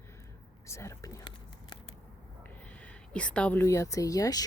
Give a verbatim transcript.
серпня. І ставлю я цей ящик